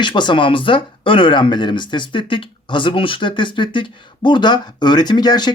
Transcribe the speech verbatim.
Giriş basamağımızda ön öğrenmelerimizi tespit ettik. Hazır bulunuşları tespit ettik. Burada öğretimi gerçek